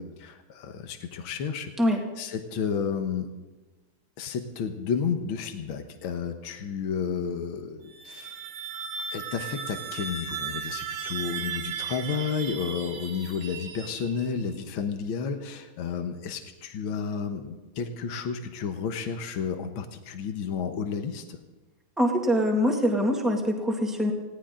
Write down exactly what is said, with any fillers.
heu, ce que tu recherches. Oui. Cette, hem, cette demande de feedback, heu, tu, heu, elle t'affecte à quel niveau? On va dire, c'est plutôt au niveau du travail, heu, au niveau de la vie personnelle, la vie familiale? Hem, est-ce que tu as quelque chose que tu recherches, heu, en particulier, disons en haut de la liste? En fait, heu, moi, c'est vraiment sur l'aspect professionnel.